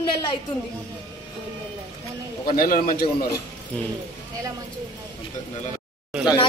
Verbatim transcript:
నెల అవుతుంది. ఒక నెల మంచిగా ఉన్నారు.